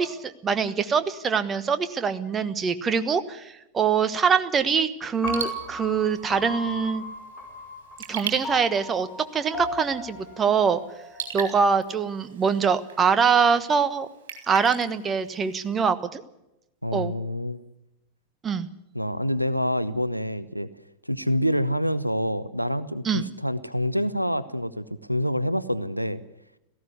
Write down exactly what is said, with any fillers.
서비스 만약 이게 서비스라면 서비스가 있는지, 그리고 어 사람들이 그 그 다른 경쟁사에 대해서 어떻게 생각하는지부터 너가 좀 먼저 알아서 알아내는 게 제일 중요하거든? 어. 어. 응. 아 근데 내가 이번에 이제 좀 준비를 하면서 나랑 좀 응. 비슷한 경쟁사 같은 것들 좀 등록을 해 봤었는데